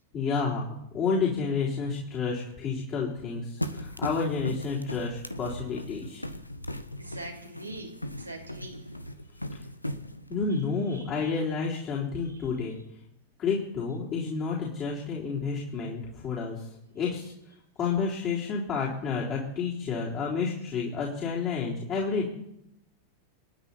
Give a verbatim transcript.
Yeah, old generations trust physical things, our generation trust possibilities. Exactly, exactly. You know, I realized something today. Crypto is not just an investment for us. It's conversation partner, a teacher, a mystery, a challenge, everything.